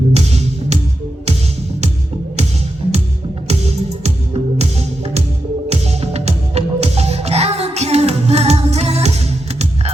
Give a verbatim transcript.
(no speech)